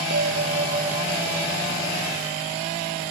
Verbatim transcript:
(no speech)